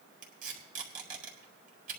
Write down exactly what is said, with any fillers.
(no speech)